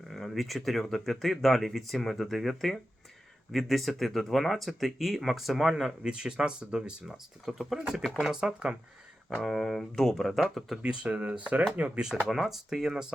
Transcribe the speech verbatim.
від чотирьох до п'яти, далі від семи до дев'яти, від десяти до дванадцяти і максимально від шістнадцяти до вісімнадцяти. Тобто, в принципі, по насадкам добре, да? Тобто більше середнього, більше дванадцяти є насадки.